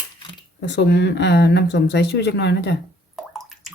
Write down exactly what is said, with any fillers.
ผสมเอ่อน้ำส้มสายชูจักหน่อยนะจ๊ะ